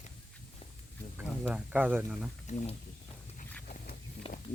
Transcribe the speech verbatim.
কাজা কাজা না না